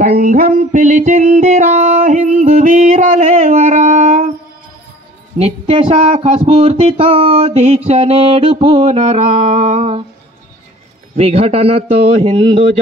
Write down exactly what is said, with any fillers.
సంఘం పిలిచిందిరా హిందూ వీరలేవరా, నిత్య శాఖ స్ఫూర్తితో దీక్ష నేడు పూనరా. విఘటనతో హిందూ